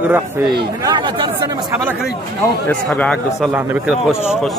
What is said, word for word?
راح فين؟ من اعلى ثالث سنه مسحبها لك رجل اهو. اسحب يا عجل وصلي على النبي كده. خش خش